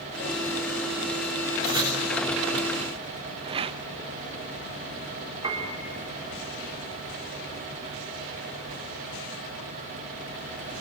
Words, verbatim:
(no speech)